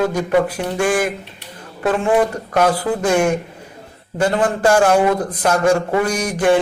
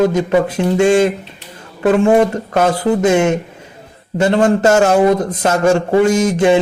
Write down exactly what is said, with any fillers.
Deepak Shinde, Pramod कासुदे, धन्वंता Raut, Sagar Koli, Jai